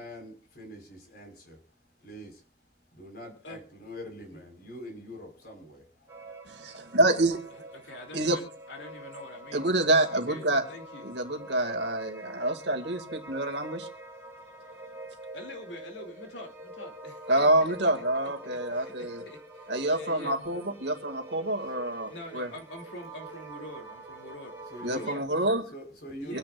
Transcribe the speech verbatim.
man finish his answer. Please, do not act early, man. You in Europe somewhere. That is, okay, I don't, even, a, I don't even know what I mean. A good guy, a good guy. Thank you. He's a good guy. I, Austral, do you speak Nuer language? A little bit, a little bit. Mitod, Mitod. Oh, Mitod. Oh, okay, okay. Are you from Akobo? You're from Akobo or no? No, where? I'm, I'm from I'm from Horor. I'm from Horor. So you're from Horor? So, so you yeah.